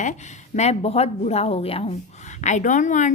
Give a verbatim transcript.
मैं बहुत बूढ़ा हो गया हूँ। I don't want